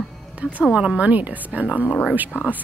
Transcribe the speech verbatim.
That's a lot of money to spend on La Roche-Posay.